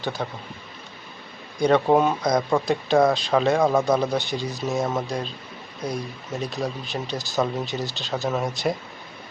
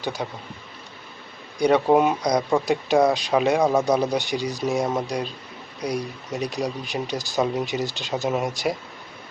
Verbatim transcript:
করতে থাকো। এরকম প্রত্যেকটা সালে আলাদা আলাদা সিরিজ নিয়ে আমাদের এই মেডিকেল অ্যাডমিশন টেস্ট সলভিং সিরিজটা সাজানো হয়েছে।